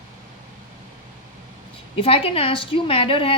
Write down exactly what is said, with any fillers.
If I can ask you, matter has